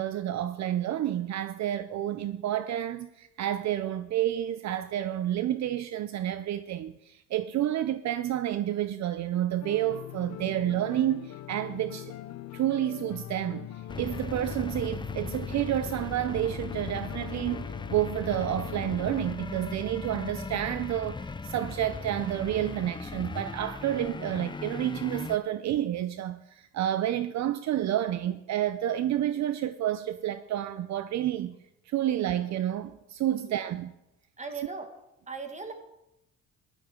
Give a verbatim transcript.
Also the offline learning has their own importance, has their own pace, has their own limitations and everything. It truly depends on the individual, you know, the way of uh, their learning and which truly suits them. If the person, say, if it's a kid or someone, they should uh, definitely go for the offline learning because they need to understand the subject and the real connections. But after lim- uh, like you know reaching a certain age, uh, uh, when it comes to learning, uh, the individual should first reflect on what really truly like you know suits them. And you know, I realize